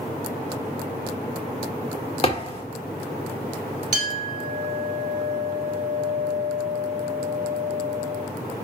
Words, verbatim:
(no speech)